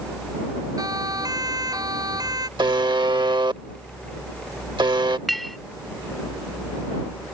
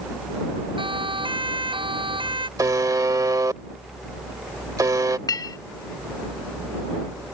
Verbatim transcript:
(no speech)